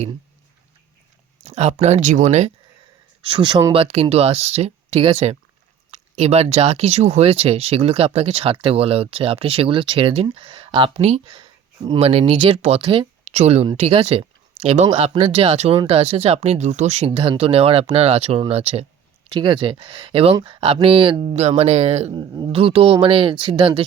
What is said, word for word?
আপনার জীবনে সুসংবাদ কিন্তু আসছে, ঠিক আছে। এবার যা কিছু হয়েছে সেগুলোকে আপনাকে ছাড়তে বলা হচ্ছে, আপনি সেগুলো ছেড়ে দিন, আপনি মানে নিজের পথে চলুন, ঠিক আছে। এবং আপনার যে আচরণটা আছে যে আপনি দ্রুত সিদ্ধান্ত নেওয়ার আপনার আচরণ আছে, ঠিক আছে। এবং আপনি মানে দ্রুত মানে সিদ্ধান্তে